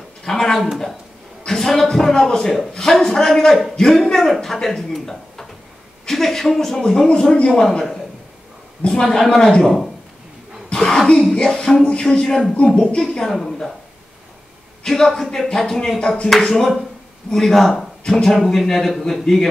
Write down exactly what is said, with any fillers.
가만 안 둔다. 그 사람을 풀어놔 보세요. 한 사람이가 열 명을 다 때려 죽입니다. 그게 형무소, 뭐 형무소를 이용하는 거라고요. 무슨 말인지 알만하죠? 다 이게 한국 현실이라는 그 목적이 하는 겁니다. 그가 그때 대통령이 딱 들었으면 우리가 경찰국에 내야 돼 그거 네 개